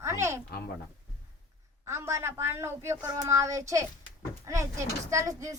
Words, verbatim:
અને આંબાના આંબાના પાનનો ઉપયોગ કરવામાં આવે છે અને તે પિસ્તાલીસ દિવસ